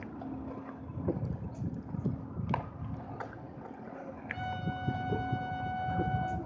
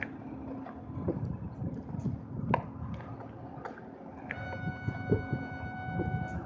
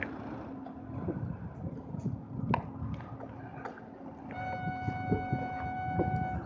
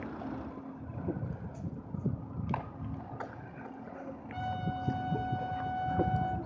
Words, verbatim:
(no speech)